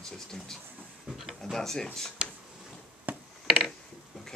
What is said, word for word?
consistent, and that's it.